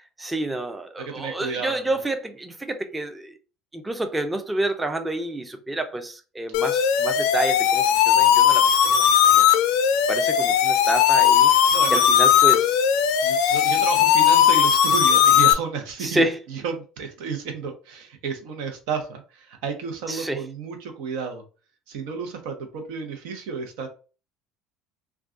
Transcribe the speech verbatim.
Sí, no, Hay que tener yo cuidado, yo ¿no? fíjate que fíjate que incluso que no estuviera trabajando ahí y supiera, pues, eh, más más detalles de cómo funcionan, yo no la aplicaría en la vida siguiente. Parece como que una estafa ahí, No, que al no. final, pues Yo yo yo trabajo en finanzas y lo estudio, y aún así, sí, yo te estoy diciendo, es una estafa. Hay que usarlo sí. con mucho cuidado. Si no lo usas para tu propio beneficio, está